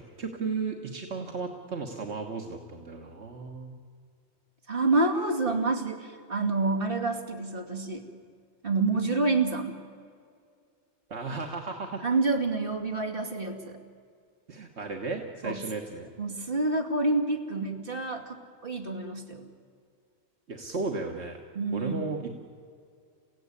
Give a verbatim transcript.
結局、一番ハマったのサマーウォーズだったんだよな。サマーウォーズはマジで、あの、あれが好きです、私。あの、モジュロ演算。あははは。誕生日の曜日割り出せるやつ。あれね、最初のやつね。もう数学オリンピックめっちゃかっこいいと思いましたよ。いや、そうだよね。うん。俺も